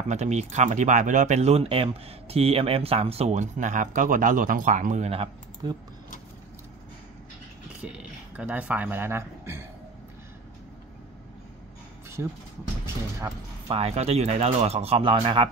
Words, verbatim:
มันจะมีคำอธิบายไปด้วยเป็นรุ่น เอ็ม ที เอ็ม เอ็ม สามสิบ นะครับก็กดดาวน์โหลดทางขวามือนะครับปึ๊บโอเคก็ได้ไฟล์มาแล้วนะชึบโอเคครับไฟล์ก็จะอยู่ในดาวน์โหลดของคอมเรานะครับ